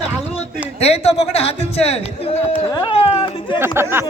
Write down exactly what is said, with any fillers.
এই তো পকেটে হাত দিচ্ছে।